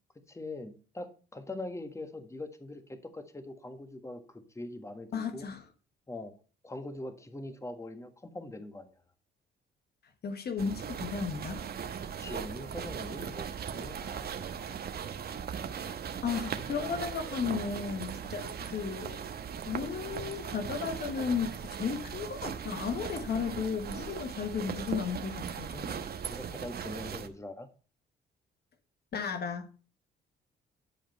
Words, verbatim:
그치. 딱 간단하게 얘기해서 네가 준비를 개떡같이 해도 광고주가 그 기획이 마음에 들고, 맞아. 어, 광고주가 기분이 좋아 버리면 컨펌 되는 거 아니야. 역시 운치 대단이다. 그치. 운이 허전하지. 아, 그런 거 생각하면 진짜 그 문 가더라도는 제일 큰 것 같아. 아무리 잘해도 누구가 잘해도 누군 안 되거든. 네가 가장 중요한 게 뭔 줄 알아? 나 알아.